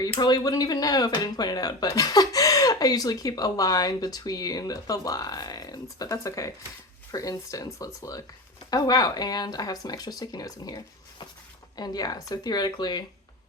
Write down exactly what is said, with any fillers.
You probably wouldn't even know if I didn't point it out, but I usually keep a line between the lines, but that's okay. For instance, let's look. Oh wow, and I have some extra sticky notes in here. And yeah, so theoretically,